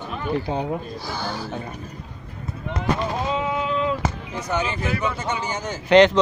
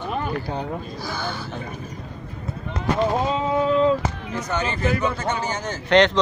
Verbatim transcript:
ठीक ठाक ये सारी फेसबुक ते कलड़ियां दे फेसबुक